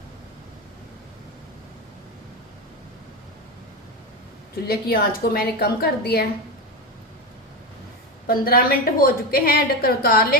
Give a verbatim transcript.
चूल्हे की आंच को मैंने कम कर दिया है। पंद्रह मिनट हो चुके हैं, ढक्कन उतार ले।